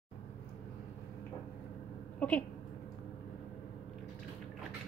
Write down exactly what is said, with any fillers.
Okay.